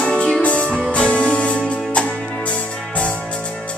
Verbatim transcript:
(no speech)